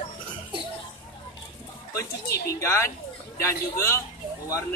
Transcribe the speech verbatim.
pencuci pinggan dan juga pewarna